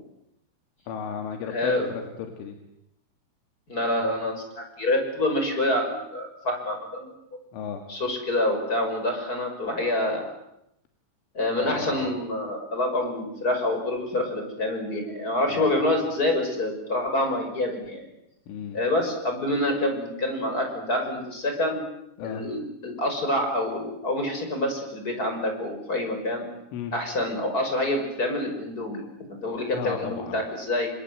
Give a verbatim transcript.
آه ما جربتهاش آه، الفراخ التركي دي. لا لا لا، انا انصحك كتير، هي بتبقى مشويه على الفحم عامه، اه. صوص كده وبتاع مدخنه، بتبقى حاجه آه، من احسن آه، الاطعم الفراخ او طرق الفراخ اللي بتتعمل بيها يعني، ما اعرفش هما بيعملوها ازاي، بس بصراحه طعمها جامد يعني. امم. آه، بس طب بما اننا كده بنتكلم على الاكل، انت عارف ان في السكن اه. ال- الاسرع او او مش في السكن بس، في البيت عندك وفي اي مكان، امم. احسن او اسرع حاجه بتتعمل الاندومي. انت قول لي كده اه بتعمل الاندومي طبعا. بتاعك ازاي؟